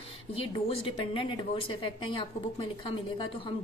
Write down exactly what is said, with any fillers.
ये dose dependent adverse effect है, ये आपको बुक में लिखा मिलेगा, तो हम